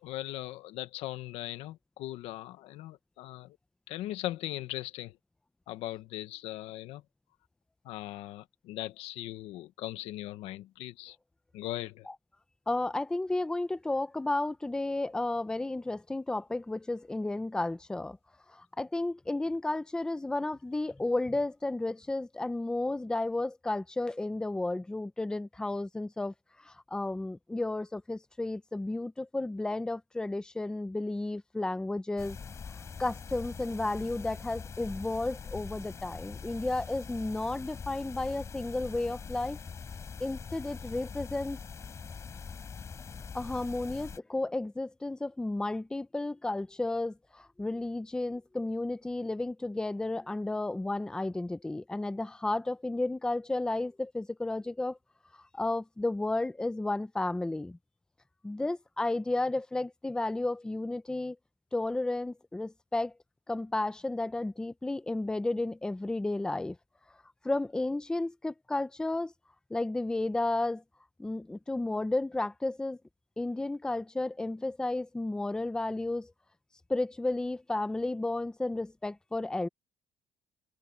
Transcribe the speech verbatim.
Well, uh, that sound uh, you know cool. Uh, you know, uh, tell me something interesting about this. Uh, you know, uh, that's you comes in your mind. Please go ahead. Uh, I think we are going to talk about today a very interesting topic, which is Indian culture. I think Indian culture is one of the oldest and richest and most diverse culture in the world, rooted in thousands of um, years of history. It's a beautiful blend of tradition, belief, languages, customs, and value that has evolved over the time. India is not defined by a single way of life. Instead, it represents a harmonious coexistence of multiple cultures, religions, community living together under one identity. And at the heart of Indian culture lies the physiology of, of the world is one family. This idea reflects the value of unity, tolerance, respect, compassion that are deeply embedded in everyday life. From ancient script cultures like the Vedas mm, to modern practices, Indian culture emphasizes moral values, spiritually, family bonds, and respect for elders.